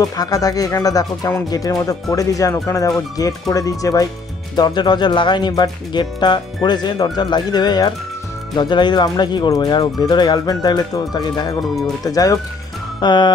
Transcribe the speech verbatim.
তো ফাঁকা থাকে এখানটা দেখো কেমন গেটের মতো করে দিয়েছে। আর ওখানে দেখো গেট করে দিয়েছে ভাই, দরজা টরজা লাগায়নি বাট গেটটা করেছে, দরজা লাগিয়ে দেবে। আর দরজা লাগিয়ে দেবে, আমরা কী করবো? আর ভেতরে গার্লফ্রেন্ড থাকলে তো তাকে দেখা করবো কী করে? তো যাই হোক